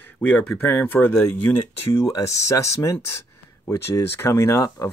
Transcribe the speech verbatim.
We are preparing for the Unit two assessment, which is coming up. Of